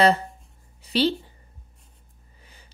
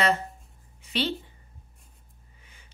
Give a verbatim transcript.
feet.